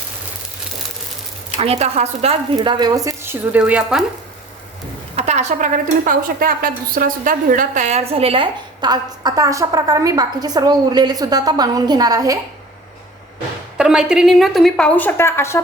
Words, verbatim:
आणि आता हा सुद्धा धिरडा व्यवस्थित शिजू देऊया आपण. आता अशा प्रकारे तुम्ही पाहू शकता आपला दुसरा सुद्धा धिरडा तयार झालेला आहे. तर आता अशा प्रकारे मी बाकीचे सर्व उरलेले सुद्धा आता बनवून घेणार आहे. तर मैत्रिणींनो तुम्ही पाहू शकता अशा